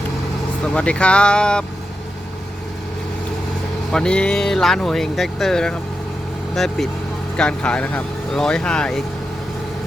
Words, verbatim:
สวัสดีครับวันนี้ร้านหัวเฮงแท็กเตอร์นะครับได้ปิดการขายนะครับหนึ่งร้อยห้าเอ็กซ์